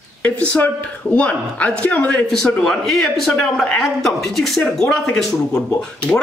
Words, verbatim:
Episode one আজকে আমাদের episode one এই এপিসোডে আমরা একদম ফিজিক্সের গোড়া থেকে শুরু করব।